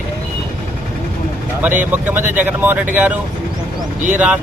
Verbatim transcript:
మరి ముఖ్యమంత్రి జగన్మోహన్ రెడ్డి గారు ఈ రాష్ట్ర